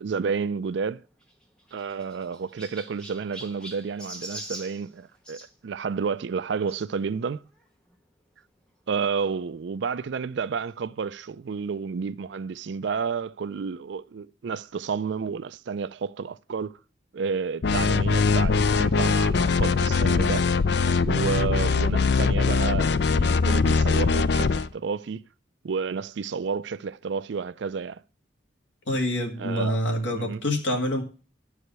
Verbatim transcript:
زباين جداد. آه، هو كده كده كل الزباين اللي قلنا جداد، يعني ما عندناش زباين آه، لحد دلوقتي الا حاجه بسيطه جدا. آه، وبعد كده نبدا بقى نكبر الشغل ونجيب مهندسين بقى، كل ناس تصمم وناس تانية تحط الافكار آه، التعليميه بتاعت بتاعت الافكار السيده، و- وناس تانية بقى بيصوروا بشكل احترافي، وناس بيصوروا بشكل احترافي، وهكذا يعني. طيب آه، ما مهم. جربتوش تعملوا